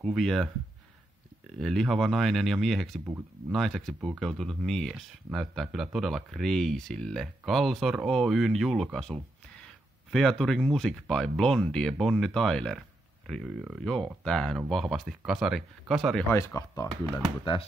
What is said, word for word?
kuvia lihava nainen ja mieheksi pu, naiseksi pukeutunut mies. Näyttää kyllä todella kreisille. Kalsor Oyn julkaisu. Featuring Music by Blondie, Bonnie Tyler. Joo, tämähän on vahvasti kasari. Kasari haiskahtaa kyllä niin kuin tässä.